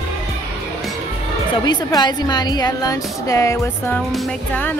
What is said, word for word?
So we surprised Imani. He had lunch today with some McDonald's.